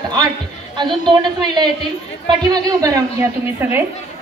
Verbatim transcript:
आठ अजून दोनच महिला येतील. पाठीमागे उभं राहून घ्या तुम्ही सगळे.